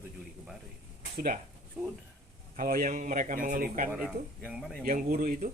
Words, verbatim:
Juli kemarin. Sudah? Sudah. Kalau yang mereka yang mengeluhkan itu? Yang mana yang, yang guru itu?